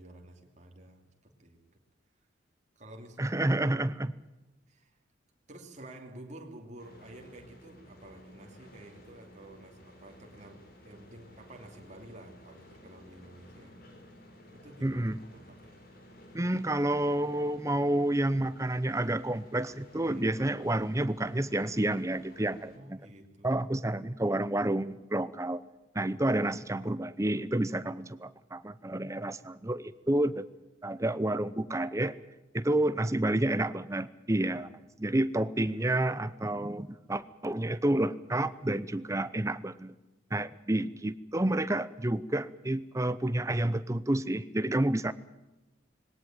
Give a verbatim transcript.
jualan nasi padang seperti itu. Kalau misalkan terus selain bubur bubur ayam kayak gitu, apalagi nasi kayak gitu atau nasi apa terkenal yang penting apa nasi Bali lah kalau terkenal di Indonesia itu gimana? Mm-mm. Hmm, kalau mau yang makanannya agak kompleks itu biasanya warungnya bukanya siang-siang ya gitu yang Oh gitu. kalau aku saranin ke warung-warung lokal. Nah, itu ada nasi campur Bali, itu bisa kamu coba pertama kalau daerah Sanur itu de- ada warung Bukade, itu nasi Balinya enak banget. Iya. Jadi toppingnya atau lauknya itu lengkap dan juga enak banget. Nah, di itu mereka juga eh, punya ayam betutu sih. Jadi kamu bisa